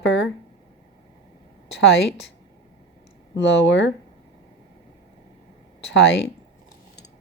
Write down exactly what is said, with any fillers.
upper, tight, lower, tight,